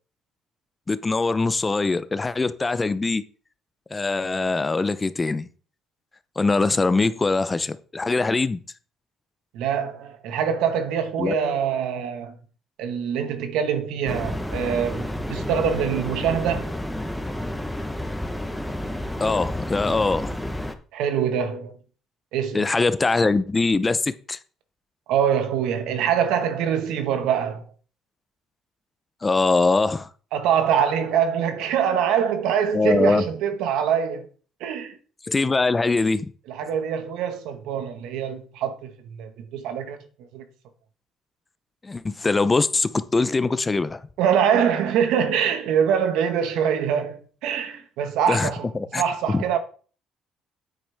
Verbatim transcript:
بتنور نص صغير. الحاجه بتاعتك دي آه، اقول لك ايه تاني؟ قلنا ولا سيراميك ولا خشب. الحاجه دي حديد؟ لا. الحاجه بتاعتك دي يا لا. اخويا اللي انت بتتكلم فيها آه، بتستخدم للمشاهده. اه لا اه. حلو ده. اسال. الحاجه بتاعتك دي بلاستيك؟ اه يا اخويا الحاجه بتاعتك دي الريسيفر بقى. اه. قطعت عليك قبلك انا عارف انت عايز تنجح اه. عشان تفتح عليا. ايه بقى الحاجه دي؟ الحاجه دي يا اخويا الصبانه اللي هي بتتحط في ال... بتدوس عليها كده عشان تنزلك الصبانه. انت لو بص كنت قلت ايه ما كنتش هجيبها. انا عارف. هي فعلا بعيده شويه بس عاش عشان صح صح كده.